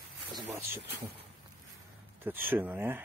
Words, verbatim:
Zobaczcie, tu są te trzy, no nie?